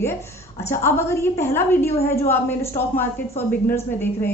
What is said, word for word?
अच्छा, अब अगर ये पहला वीडियो है जो आप मेरे स्टॉक मार्केट फॉर बिगनर्स में देख रहे हैं